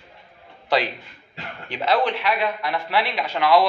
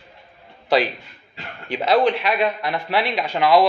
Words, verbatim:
طيب يبقى اول حاجه انا في مانينج عشان اعوض